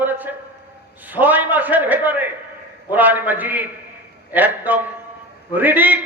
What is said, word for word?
করেছে। ছয় মাসের ভেতরে কোরআন মাজিদ একদম রিডিং